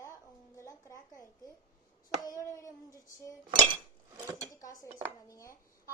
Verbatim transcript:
இதெல்லாம் கிராக் ஆயிருக்கு. ஸோ இதோட வீடியோ முடிஞ்சிடுச்சு. தயவு செஞ்சு காசு வேஸ்ட் பண்ணாதீங்க.